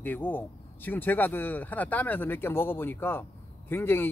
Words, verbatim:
되고 지금 제가 하나 따면서 몇 개 먹어보니까 굉장히